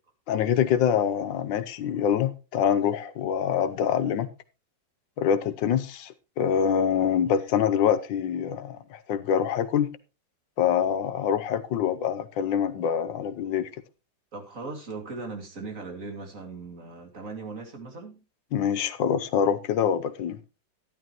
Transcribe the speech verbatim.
أنا كده كده ماشي، يلا تعال نروح وأبدأ أعلمك رياضة التنس. أه بس أنا دلوقتي آه، محتاج أروح آكل، فهروح آكل وأبقى أكلمك بقى على بالليل كده. طب خلاص لو كده انا مستنيك على بالليل مثلا آه، تمانية مناسب مثلا. ماشي خلاص، هروح كده وأبقى أكلمك.